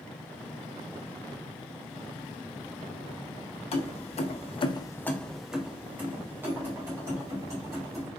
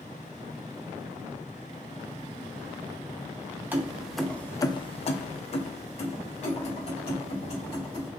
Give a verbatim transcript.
(no speech)